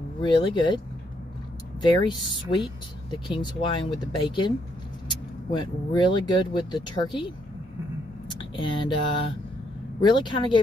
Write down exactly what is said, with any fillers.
Really good. Very sweet. The King's Hawaiian with the bacon went really good with the turkey. And uh, really kind of gave